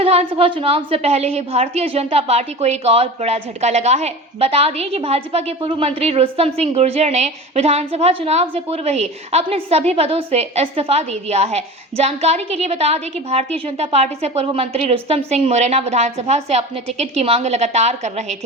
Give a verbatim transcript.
विधानसभा चुनाव से पहले ही भारतीय जनता पार्टी को एक और बड़ा झटका लगा है। बता दें कि भाजपा के पूर्व मंत्री रुस्तम सिंह गुर्जर ने विधानसभा चुनाव से पूर्व ही अपने सभी पदों से इस्तीफा दे दिया है। जानकारी के लिए बता दें कि भारतीय जनता पार्टी से पूर्व मंत्री रुस्तम सिंह मुरैना विधानसभा से अपने टिकट की मांग लगातार कर रहे थे।